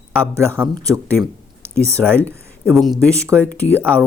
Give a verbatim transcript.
Abraham চুক্তি, Israel এবং বেশ কয়েকটি আরব